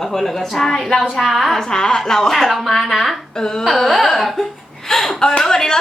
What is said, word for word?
คนเราก็ช้าใช่เราช้าเราช้าเราแต่เรามานะเออเออเอาเป็นว่าวันนี้เรา